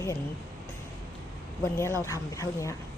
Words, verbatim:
เห็นวันนี้เราทำไปเท่านี้